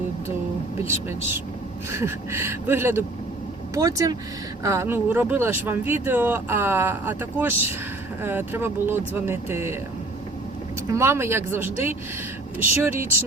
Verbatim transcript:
до більш-менш вигляду. Потім ну, робила ж вам відео, а, а також е, треба було дзвонити мамі, як завжди, щорічно.